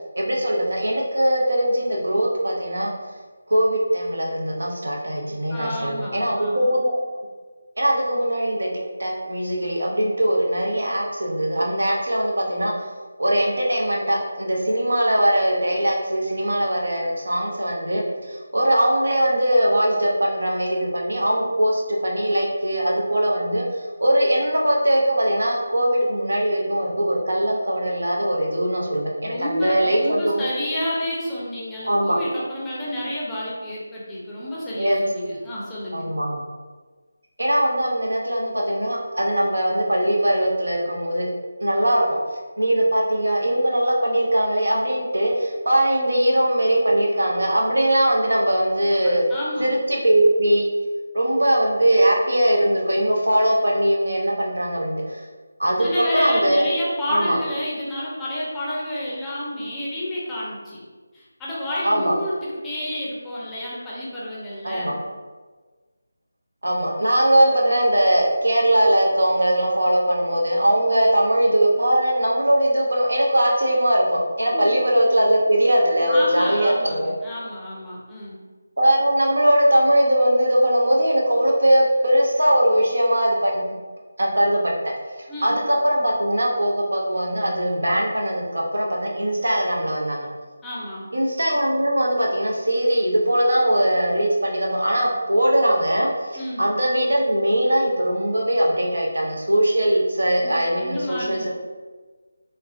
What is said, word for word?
எப்படி சொல்றதுன்னா, எனக்கு தெரிஞ்சு இந்த குரோத் பார்த்தீங்கன்னா, கோவிட் டைம்ல இருந்து தான் ஸ்டார்ட் ஆயிடுச்சுன்னே நான் ஆமா, சொல்லுவேன். ஏன்னா அதுக்கு ஆமா. ஏன்னா அதுக்கு முன்னாடி இந்த TikTok, Musical.ly அப்படின்ட்டு ஒரு நெறைய ஆப்ஸ் இருந்தது. அந்த ஆப்ஸ்ல வந்து பார்த்தீங்கன்னா, ஒரு என்டர்டெயின்மென்ட்டா இந்த சினிமால வர டயலாக்ஸு, சினிமால வர சாங்ஸ வந்து ஒரு அவங்களே வந்து வாய்ஸ் டப் பண்ற மாரி இது பண்ணி, அவங்க போஸ்ட் பண்ணி லைக்கு அது போல வந்து ஒரு என்ன பொறுத்தவரைக்கும் பார்த்தீங்கன்னா, கோவிட்க்கு முன்னாடி வரைக்கும் வந்து ஒரு கள்ளங்கபடம் இல்லாத ஒரு இதுன்னு நான் சொல்லுவேன். எனக்கு ரொம்ப, அந்த லைஃப் ரொம்ப வந்து சரியாவே சொன்னீங்க. அந்த ஆமா. கோவிட்க்கு அப்புறமேல தான் நெறைய பாதிப்பு ஏற்படுத்தியிருக்கு. ரொம்ப சரியா எஸ். சொன்னீங்க. ஆ சொல்லுங்க. ஆமா. ஏன்னா வந்து அந்த நேரத்துல வந்து பாத்தீங்கன்னா, அது நம்ப வந்து பள்ளி பருவத்துல இருக்கும்போது நல்லாருக்கும். "நீ இத பாத்தியா? இவங்க நல்லா பண்ணியிருக்காங்களே!" அப்படின்ட்டு, "பாரு இந்த ஹீரோ மாரியே பண்ணியிருக்காங்க." அப்படிலாம் வந்து நம்ப வந்து ஆமா. சிரிச்சு பேசி, ரொம்ப வந்து ஹேப்பியா இருந்திருக்கோம். இவங்க ஃபாலோ பண்ணி இவங்க என்ன பண்றாங்க அப்படின்ட்டு. அதுல வேற அதுக்கப்புறம் அந்த நெறைய ஆமா, பாடல்கள இதனால பழைய பாடல்கள் எல்லாமே ரீமேக் ஆனுச்சு. அத வாயில ஆமா, முணுமுணுத்துக்கிட்டே இருப்போம் இல்லையா? அந்த பள்ளி பருவங்கள்ல. ஆமா. ஆமா. நாங்க வந்து பார்த்தீங்கன்னா, இந்த கேரளால இருக்கவங்களலாம் ஃபாலோ பண்ணும்போது, அவங்க தமிழ் இது பாரேன் நம்மளோட இது பண்ணுவோம். எனக்கு ஆச்சரியமா இருக்கும். ஏன்னா ம். பள்ளி பருவத்தில அதெல்லாம் தெரியாதுல்ல. ஒரு ஆமா, ஜாலியா ஆமாங்க. இருக்கும். ஆமா, ஆமா. ம். பாரேன் நம்மளோட தமிழ் இது வந்து இது பண்ணும்போது, எனக்கு அவ்ளோ பெ பெருசா ஒரு விஷயமா இது பண் அ கருதப்பட்டேன். ம். அதுக்கப்புறம் பார்த்தீங்கன்னா, போக போக வந்து அது பேன் பண்ணதுக்கு அப்புறம் பார்த்தா, Instagramல வந்தாங்க. ஆமா. Instagramலயும் வந்து பார்த்தீங்கன்னா, சரி இது போல தான் ஒ ரீச் பண்ணி தான் போ ஆனா போடுறாங்க. ம். அத விட மெயினா இப்ப ரொம்பவே அப்டேட் ஆயிட்டாங்க. சோசியல் ச ம். ஐ மீன் எந்த சோசியல் மாதிரி?